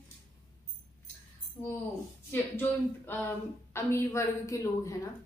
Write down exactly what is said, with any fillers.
वो जो अमीर वर्ग के लोग हैं ना,